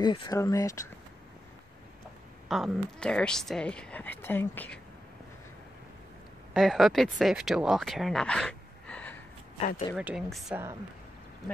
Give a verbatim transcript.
We film it on Thursday, I think. I hope it's safe to walk here now. And they were doing some